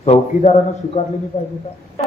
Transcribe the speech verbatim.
चौकीदारानं स्वीकारले नाही पाहिजे का?